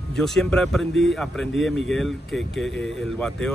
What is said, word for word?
Yo siempre aprendí, aprendí de Miguel que, que eh, el bateo